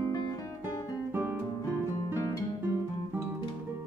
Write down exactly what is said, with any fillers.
(no speech)